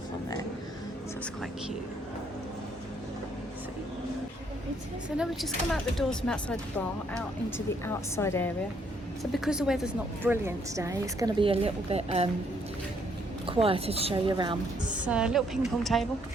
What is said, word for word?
on there, so it's quite cute. See? It is. I know we've just come out the doors from outside the bar, out into the outside area. So because the weather's not brilliant today, it's going to be a little bit um, quieter to show you around. So a little ping pong table.